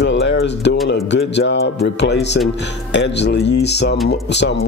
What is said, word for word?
Larry's doing a good job replacing Angela Yee some some